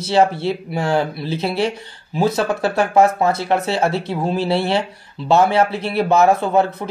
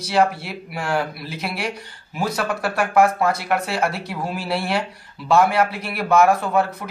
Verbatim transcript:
नीचे आप ये लिखेंगे, मुझ शपथकर्ता के पास पाँच एकड़ से अधिक की भूमि नहीं है। बा में आप लिखेंगे बारह सौ वर्ग फुट